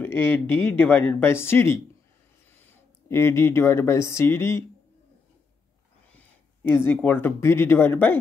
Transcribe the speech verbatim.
A D divided by C D. A D divided by C D is equal to B D divided by